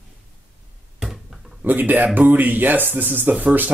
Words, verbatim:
Look at that booty. Yes, this is the first time